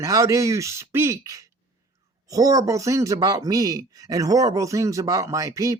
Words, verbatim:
How dare you speak horrible things about me and horrible things about my people?